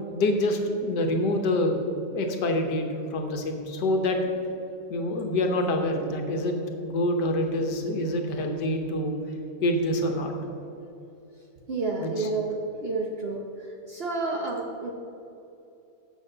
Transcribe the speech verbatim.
They just remove the expiry date from the same, so that we, we are not aware that is it good or it is is it healthy to eat this or not. Yeah, Which you're you're true. So uh,